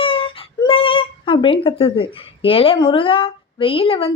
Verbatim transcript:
மே அப்படின்னு கத்துது. ஏலே முருகா, வெயில வந்து